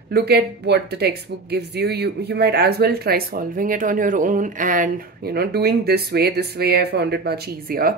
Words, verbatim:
look at what the textbook gives you. You you might as well try solving it on your own, and you know, doing this way. This way I found it much easier.